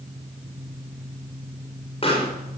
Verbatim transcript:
(no speech)